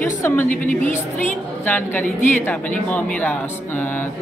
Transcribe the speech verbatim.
yes सम्बन्धी पनि विस्तृत जानकारी दिए तापनि म मेरा